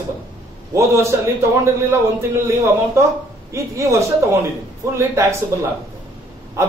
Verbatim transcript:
ಹೋದ ವರ್ಷ ನೀವು ತಗೊಂಡಿರ್ಲಿಲ್ಲ, ಒಂದ್ ತಿಂಗಳು ಲೀವ್ ಅಮೌಂಟ್ ಈ ವರ್ಷ ತಗೊಂಡಿದ್ದೀನಿ, ಫುಲ್ಲಿ ಟ್ಯಾಕ್ಸಬಲ್ ಆಗುತ್ತೆ.